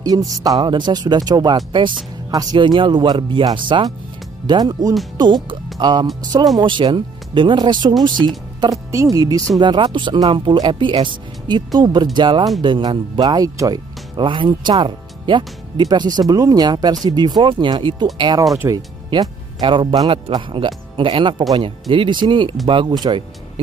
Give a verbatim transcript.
install dan saya sudah coba tes, hasilnya luar biasa. Dan untuk um, slow motion dengan resolusi tertinggi di sembilan ratus enam puluh F P S itu berjalan dengan baik coy, lancar ya. Di versi sebelumnya, versi defaultnya itu error coy ya, error banget lah, nggak nggak enak pokoknya. Jadi di sini bagus coy.